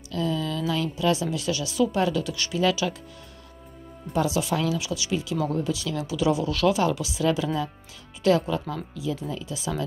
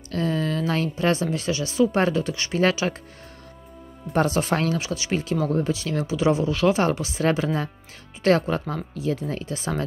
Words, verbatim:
na imprezę, myślę, że super. Do tych szpileczek bardzo fajnie, na przykład szpilki mogłyby być, nie wiem, pudrowo-różowe albo srebrne. Tutaj akurat mam jedne i te same